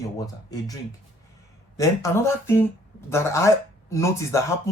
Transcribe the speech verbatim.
your water, a drink. Then another thing that I noticed that happened